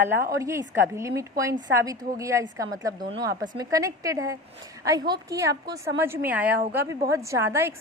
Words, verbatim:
और ये इसका भी लिमिट पॉइंट साबित हो गया। इसका मतलब दोनों आपस में कनेक्टेड है। आई होप कि आपको समझ में आया होगा। अभी बहुत ज़्यादा